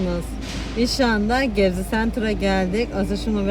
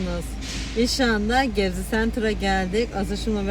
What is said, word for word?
İnşallah Gebze Center'a geldik. Asaşımla